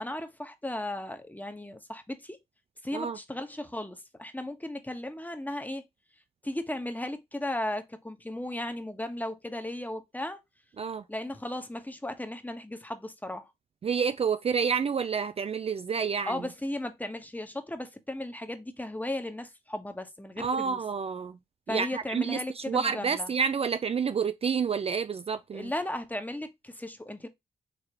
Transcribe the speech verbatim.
انا اعرف واحده يعني صاحبتي، بس هي ما اه. بتشتغلش خالص، فاحنا ممكن نكلمها انها ايه، تيجي تعملها لك كده ككومبليمو، يعني مجامله وكده ليا وبتاع، اه. لان خلاص ما فيش وقت ان احنا نحجز حد الصراحه. هي ايه، كوافيرة يعني ولا هتعمل لي ازاي اه يعني؟ بس هي ما بتعملش، هي شاطره بس بتعمل الحاجات دي كهوايه للناس صحابها بس من غير فلوس. اه. يعني فهي هتعمل لي تعملها لك كده استشوار بس مجامله. يعني، ولا تعمل لي بروتين ولا ايه بالظبط؟ لا لا، هتعمل لك سيشو انت